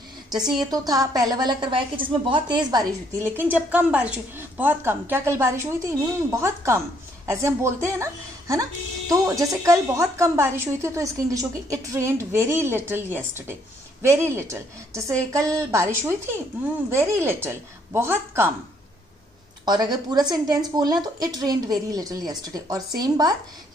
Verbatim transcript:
जैसे ये तो था पहले वाला करवाया कि जिसमें बहुत तेज बारिश हुई थी, लेकिन जब कम बारिश हुई, बहुत कम, क्या कल बारिश हुई थी? हम्म बहुत कम, ऐसे हम बोलते हैं ना, है ना। तो जैसे कल बहुत कम बारिश हुई थी तो इसकी इंग्लिश होगी it rained very little yesterday, very little. जैसे कल बारिश हुई थी, वेरी लिटिल, बहुत कम। और अगर पूरा सेंटेंस बोलना है तो it rained very little yesterday. और सेम बात